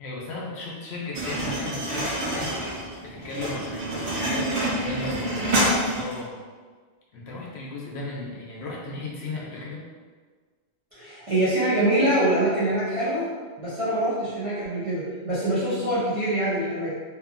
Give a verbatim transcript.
ايوه، بس انا كنت شفت شركه تاني بتتكلم عن الاعاده الاعلاميه والخطابه. انت رحت الجزء ده من يعني رحت ناحيه سينا قبل كده؟ هي سينا جميله والاماكن هناك حلوه، بس انا ما روحتش هناك قبل كده، بس بشوف صور كتير يعني للاماكن.